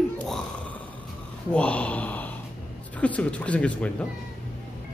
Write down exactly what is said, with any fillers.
와, 스피커스가 저렇게 생길 수가 있나?